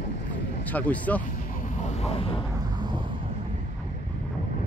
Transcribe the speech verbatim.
자고 있어?